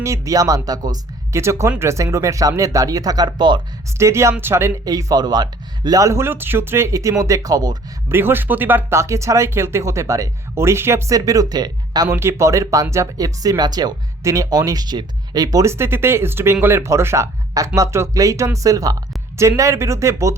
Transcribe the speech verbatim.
দিয়ামান্তাকোস। কিছুক্ষণ ড্রেসিং রুমের সামনে দাঁড়িয়ে থাকার পর স্টেডিয়াম ছাড়েন এই ফরওয়ার্ড। লাল হলুদ সূত্রে ইতিমধ্যে খবর, বৃহস্পতিবার তাকে ছাড়াই খেলতে হতে পারে ওড়িশা এফসির বিরুদ্ধে। এমনকি পরের পাঞ্জাব এফসি ম্যাচেও তিনি অনিশ্চিত। এই পরিস্থিতিতে ইস্টবেঙ্গলের ভরসা একমাত্র ক্লেইটন সিলভা। চেন্নাইয়ের বিরুদ্ধে